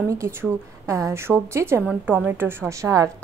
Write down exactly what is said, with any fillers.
আমি কিছু সবজি যেমন টমেটো, শসা আর